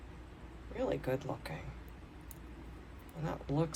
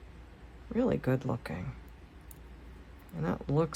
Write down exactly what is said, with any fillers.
Really good looking. And that looks